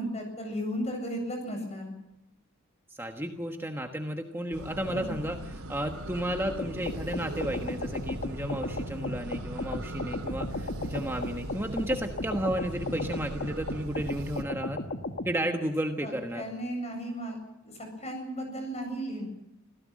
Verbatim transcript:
म्हणतात तर लिहून तर घेतलंच नसणार. साहजिक गोष्ट आहे नात्यांमध्ये कोण लिहू आता मला सांगा अ, तुम्हाला तुमच्या एखाद्या नातेवाईकने जसं की तुमच्या मावशीच्या मुलाने किंवा मावशीने किंवा तुमच्या मामीने किंवा तुमच्या सख्ख्या भावाने जरी पैसे मागितले तर तुम्ही कुठे लिहून ठेवणार आहात की डायरेक्ट गुगल पे करणार सख्याने नाही मा सख्यांबद्दल नाही लिहिलं.